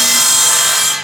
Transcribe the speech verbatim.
(no speech)